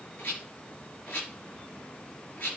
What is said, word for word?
(no speech)